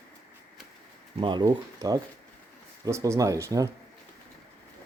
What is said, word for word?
Maluch, tak? Rozpoznajesz, nie?